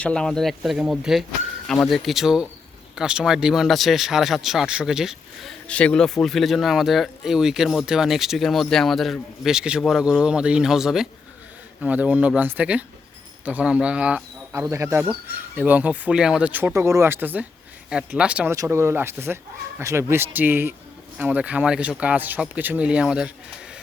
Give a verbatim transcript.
ইনশাআল্লাহ আমাদের এক তারিখের মধ্যে আমাদের কিছু কাস্টমার ডিমান্ড আছে সাড়ে সাতশো আটশো কেজির, সেগুলো ফুলফিলের জন্য আমাদের এই উইকের মধ্যে বা নেক্সট উইকের মধ্যে আমাদের বেশ কিছু বড় গরু আমাদের ইনহাউস হবে আমাদের অন্য ব্রাঞ্চ থেকে, তখন আমরা আরও দেখাতে পারবো। এবং হোপফুলি আমাদের ছোট গরু আসতেছে, অ্যাট লাস্ট আমাদের ছোটো গরু আসতেছে। আসলে বৃষ্টি, আমাদের খামারে কিছু কাজ, সব কিছু মিলিয়ে আমাদের